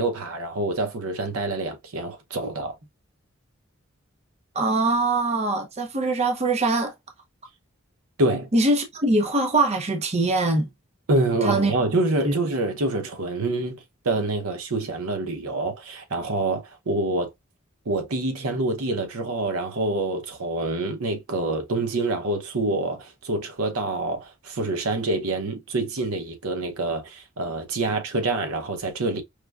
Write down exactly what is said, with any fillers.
牛爬，然后我在富士山待了两天走的。哦，在富士山，富士山，对，你是去那里画画还是体验它的嗯，没那种？有，就是就是就是纯的那个休闲的旅游。然后我我第一天落地了之后，然后从那个东京，然后坐坐车到富士山这边最近的一个那个呃 J R 车站，然后在这里。